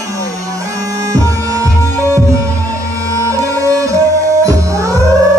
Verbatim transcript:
(no speech)